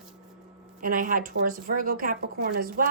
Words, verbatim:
And I had Taurus, Virgo, Capricorn as well.